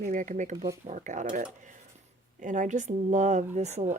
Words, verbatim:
Maybe I can make a bookmark out of it. And I just love this little